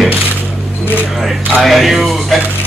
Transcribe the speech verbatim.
I